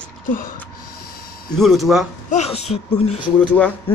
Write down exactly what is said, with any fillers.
Ibu lo tu wa? Ah, so boni. So lo tu wa?